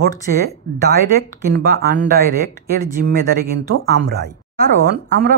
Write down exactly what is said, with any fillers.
ঘটছে ডাইরেক্ট কিংবা আনডাইরেক্ট এর জিম্মেদারি কিন্তু আমরাই। কারণ আমরা